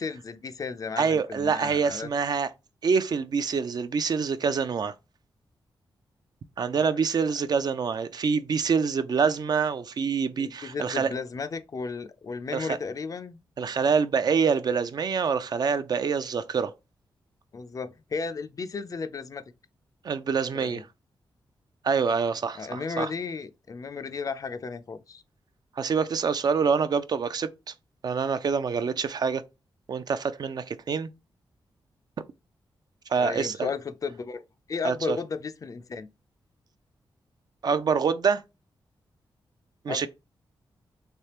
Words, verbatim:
سيلز البي سيلز ايوه لا هي اسمها ايه في البي سيلز؟ البي سيلز كذا نوع، عندنا بي سيلز كذا نوع، في بي سيلز بلازما وفي بي الخلايا البلازماتيك وال... والميموري الخ... تقريبا الخلايا البائيه البلازميه والخلايا البائيه الذاكره. بالظبط هي البي سيلز اللي بلازماتيك البلازميه. ايوه ايوه صح صح الميموري صح. دي الميموري دي لا حاجه تانية خالص. هسيبك تسال سؤال ولو انا جاوبته باكسبت، لان انا كده ما جلتش في حاجه وانت فات منك اتنين. فاسال سؤال في الطب برضه، ايه اكبر غده في جسم الانسان؟ اكبر غده مش